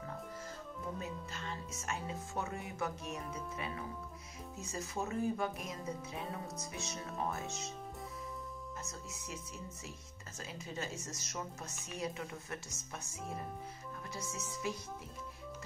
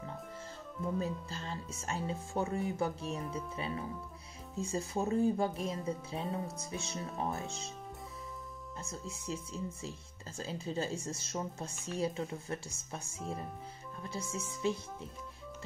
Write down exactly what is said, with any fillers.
partner. Momentan ist eine vorübergehende Trennung. Diese vorübergehende Trennung zwischen euch, also ist jetzt in Sicht. Also entweder ist es schon passiert oder wird es passieren. Aber das ist wichtig.